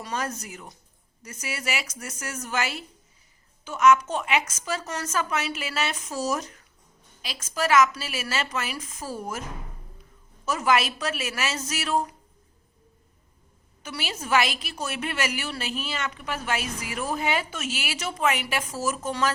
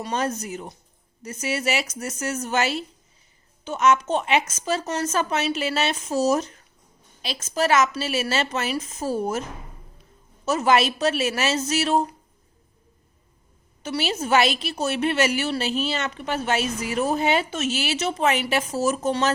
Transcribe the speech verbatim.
Zero, this is x, this is why. तो आपको x पर कौन सा पॉइंट लेना है, फोर, एक्स पर आपने लेना है पॉइंट फोर और वाई पर लेना है ज़ीरो। तो मीन्स वाई की कोई भी वैल्यू नहीं है आपके पास, वाई ज़ीरो है। तो ये जो पॉइंट है फोर कोमा